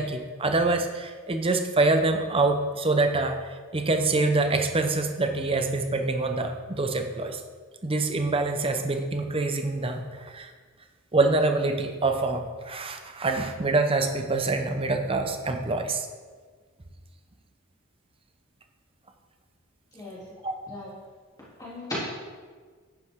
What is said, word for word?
key. Otherwise, it just fire them out so that uh, he can save the expenses that he has been spending on the those employees. This imbalance has been increasing the vulnerability of uh, and middle class people and middle class employees. Yes, right. And